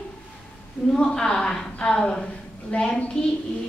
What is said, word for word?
no a, a lemke i